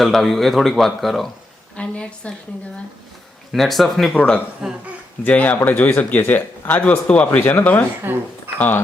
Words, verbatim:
ચલાવ્યું એ થોડીક વાત કરો. આ નેટસર્ફની દવા, નેટસર્ફની પ્રોડક્ટ જે અહીંયા આપણે જોઈ શકીએ છીએ આ જ વસ્તુ વાપરી છે ને તમે? હા.